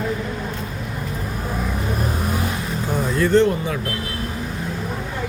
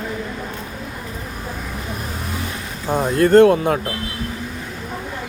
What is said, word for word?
ഇത് ഒന്നാട്ടോ.